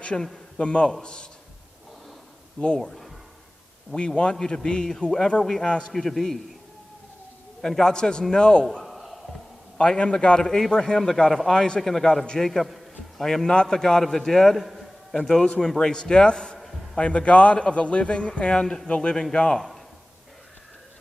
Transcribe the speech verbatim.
the most. Lord, we want you to be whoever we ask you to be. And God says, no, I am the God of Abraham, the God of Isaac, and the God of Jacob. I am not the God of the dead and those who embrace death. I am the God of the living and the living God.